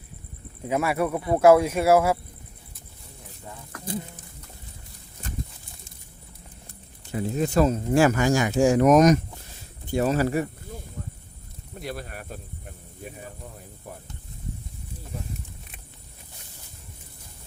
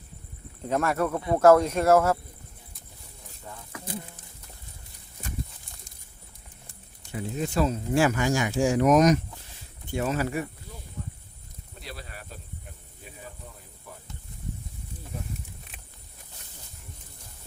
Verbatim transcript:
ก็มาคือกับผู้เก่าอีกคือเก่าครับแถวนี้คือส่งแนมหาหยากที่ไอ้นมเที่ยวหันคือไม่เดี๋ยวไปหาต้นกันเดี๋ยวหาห้องไหนก่อน